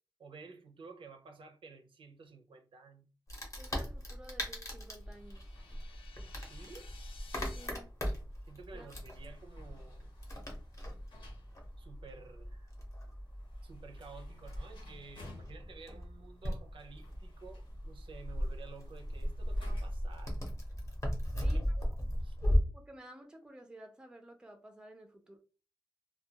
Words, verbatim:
o ver el futuro que va a pasar, pero en ciento cincuenta años. Es el futuro de ciento cincuenta años. ¿Sí? Sí. Siento que me volvería como súper súper caótico, ¿no? De que imagínate ver un mundo apocalíptico, no sé, me volvería loco de que esto es lo que va a pasar. Sí, porque me da mucha curiosidad saber lo que va a pasar en el futuro.